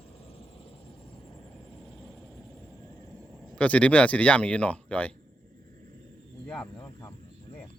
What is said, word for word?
ก็สิได้เมื่อสิได้ย่ามอีกเนาะจอยย่ามแล้วมันทำเนี่ย